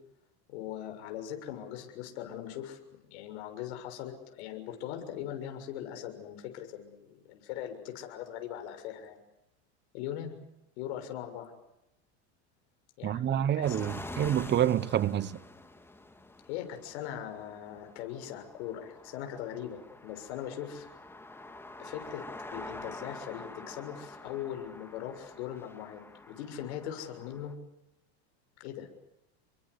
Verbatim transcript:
وعلى ذكر معجزة ليستر، أنا بشوف يعني معجزة حصلت، يعني البرتغال تقريبا ليها نصيب الأسد من فكرة ال- الفرق اللي بتكسب حاجات غريبة على قفاها يعني. اليونان، يورو ألفين وأربعة. يعني هي ال- هي البرتغال منتخب مهزأ. هي كانت سنة كبيسة على الكورة، يعني سنة كانت غريبة، بس أنا بشوف فكرة إن أنت تلاعب فريق تكسبه في أول مباراة في دور المجموعات وتيجي في النهاية تخسر منه، إيه ده؟